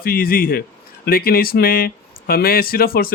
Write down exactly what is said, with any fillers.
काफ़ी ईजी है, लेकिन इसमें हमें सिर्फ़ और